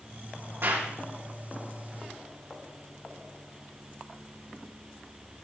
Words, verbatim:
(no speech)